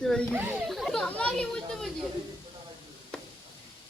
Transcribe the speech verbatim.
আমাকে বুঝতে বুঝি